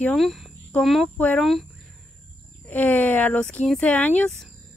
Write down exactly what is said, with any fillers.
¿Cómo fueron eh, a los quince años?